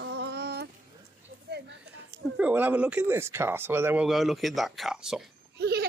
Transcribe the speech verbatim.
Oh. We'll have a look in this castle and then we'll go look in that castle. Yeah.